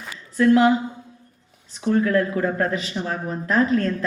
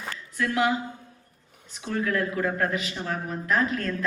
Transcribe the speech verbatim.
cinema ಸ್ಕೂಲ್ಗಳಲ್ಲಿ ಕೂಡ ಪ್ರದರ್ಶನವಾಗುವಂತಾಗಲಿ ಅಂತ